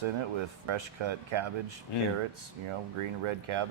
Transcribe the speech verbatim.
in it with fresh cut cabbage, mm. carrots, you know, green and red cabbage.